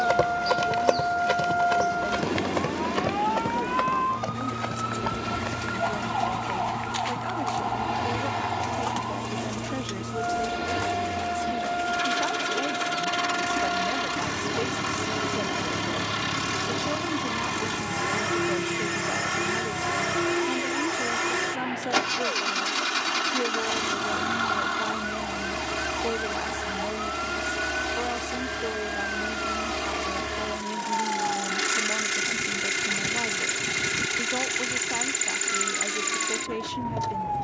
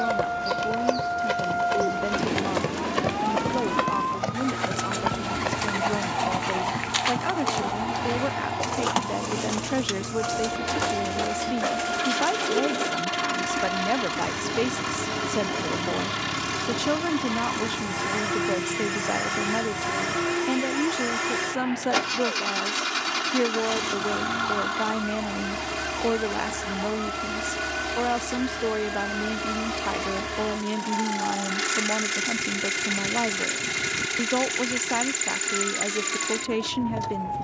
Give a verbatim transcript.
begins to be benchmarked in growth and personalities in young authors. Like other children, they were apt to take for them treasures which they particularly esteemed. "He bites eggs sometimes, but he never bites faces," said Uncle Mole. The children did not wish him to read the books they desired their mother to read, and they usually picked some such book as Your Lord of the Ring, or By Manly, or The Last Millipede, or else some story about a man-eating tiger or a man-eating lion from one of the hunting books in my library. The result was as satisfactory as if the quotation had been